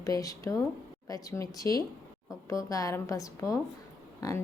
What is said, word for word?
paste, పచ్చిమిర్చి, ఉప్పు, కారం, పసుపు,